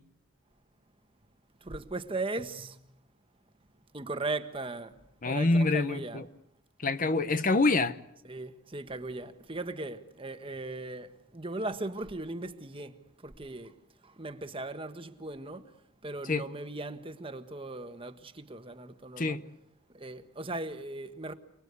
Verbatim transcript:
Tu respuesta es incorrecta. Hombre, güey. Clan Kaguya. ¿Es Kaguya? Sí, sí, Kaguya. Fíjate que eh, eh, yo la sé porque yo la investigué. Porque me empecé a ver Naruto Shippuden, ¿no? Pero sí. no me vi antes Naruto, Naruto chiquito, o sea, Naruto normal. Sí. Eh, o sea, eh, me